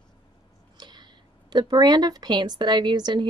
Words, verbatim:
The brand of paints that I've used in